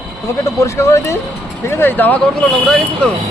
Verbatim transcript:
তোমাকে একটু পরিষ্কার করে দিই, ঠিক আছে? জামা কাপড়গুলো নোংরা হয়ে গেছে তো।